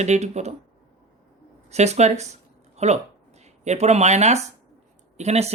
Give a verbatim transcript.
Derivative কত sec square x হলো। এরপরে মাইনাস এখানে